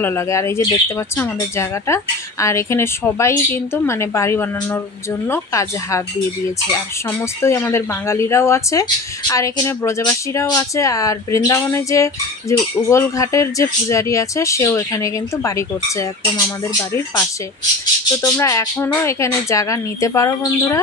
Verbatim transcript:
ভালো লাগে। আর এই যে দেখতে পাচ্ছ আমাদের জায়গাটা, আর এখানে সবাই কিন্তু মানে বাড়ি বানানোর জন্য কাজে হাত দিয়ে দিয়েছে, আর সমস্তই আমাদের বাঙালিরাও আছে, আর এখানে ব্রজবাসীরাও আছে, আর বৃন্দাবনে যে যে উগল ঘাটের যে পূজারী আছে সেও এখানে কিন্তু বাড়ি করছে একদম আমাদের বাড়ির পাশে। তো তোমরা এখনও এখানে জায়গা নিতে পারো বন্ধুরা।